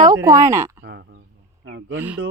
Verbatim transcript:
ಅವು ಕ್ವಾಣ. ಗಂಡು